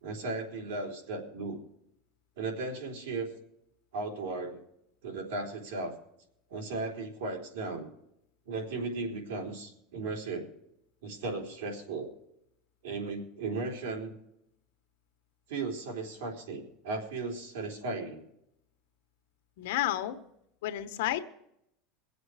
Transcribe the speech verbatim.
Anxiety loves that blue. When attention shifts outward to the task itself, anxiety quiets down, and activity becomes immersive instead of stressful. Im- immersion feels satisfying. Uh, feels satisfying. Now, when anxiety